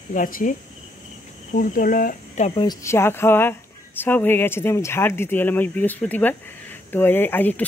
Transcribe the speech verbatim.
গাছে ফুল তোলা, তারপর চা খাওয়া সব হয়ে গেছে। তো আমি ঝাড় দিতে গেলাম, আজ বৃহস্পতিবার, তো আজ একটু